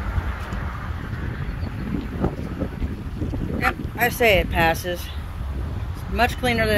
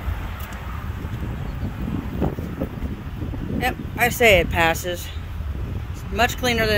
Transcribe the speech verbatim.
Yep, I say it passes. It's much cleaner than